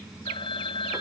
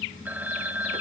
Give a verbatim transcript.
(no speech)